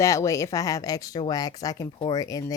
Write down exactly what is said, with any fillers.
That way, if I have extra wax, I can pour it in there.